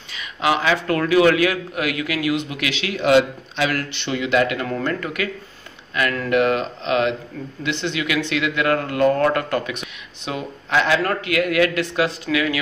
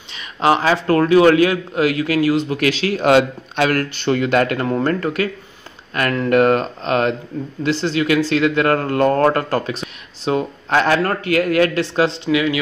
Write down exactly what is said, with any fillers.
Uh, I have told you earlier uh, you can use Bokeshi. Uh, I will show you that in a moment. Okay, and uh, uh, this is, you can see that there are a lot of topics. So I have not yet, yet discussed new, new